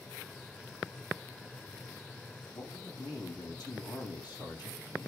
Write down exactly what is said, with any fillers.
What does it mean to a two armies, Sergeant?